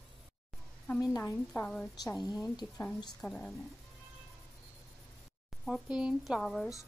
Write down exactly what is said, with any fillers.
हमें nine flower चाहिए different colour में और प्लेन फ्लावर्स